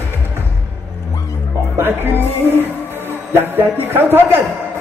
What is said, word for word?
มาคืนนี้อยากได้กี่ครั้งพร้อมกัน